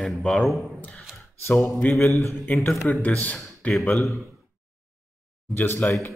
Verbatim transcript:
and borrow. So we will interpret this table just like